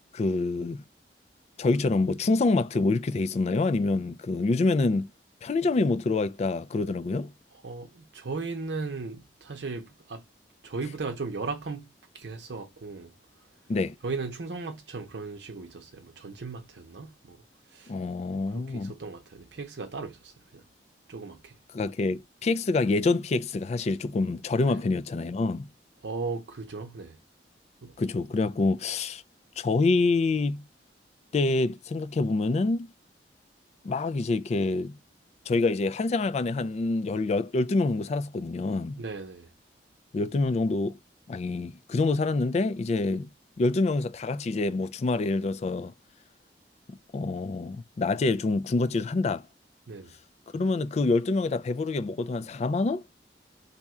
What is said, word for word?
그 저희처럼 뭐 충성마트 뭐 이렇게 돼 있었나요? 아니면 그 요즘에는 편의점이 뭐 들어와 있다 그러더라고요. 어, 저희는 사실 앞 저희 부대가 좀 열악한 부대긴 했어갖고 네. 저희는 충성마트처럼 그런 식으로 있었어요. 뭐 전진마트였나? 뭐 그렇게 어, 있었던 것 같아요. 피엑스가 따로 있었어요. 그냥 조그맣게. 그게 피엑스가 예전 피엑스가 사실 조금 저렴한 네. 편이었잖아요. 어, 그죠. 네. 그죠. 그래갖고 저희 때 생각해 보면은 막 이제 이렇게 저희가 이제 한 생활관에 한 열, 열두 명 정도 살았었거든요. 네네. 열두 명 정도, 아니, 그 정도 살았는데, 이제 열두 명에서 다 같이 이제 뭐 주말에 예를 들어서, 어, 낮에 좀 군것질을 한다. 네. 그러면은 그 열두 명이 다 배부르게 먹어도 한 사만 원?